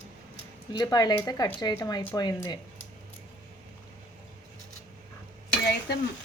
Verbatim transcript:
ఉల్లిపాయలు అయితే కట్ చేయటం అయిపోయింది. ఇవి అయితే